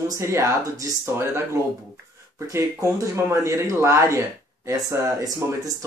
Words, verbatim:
um seriado de história da Globo. Porque conta de uma maneira hilária essa, esse momento histórico.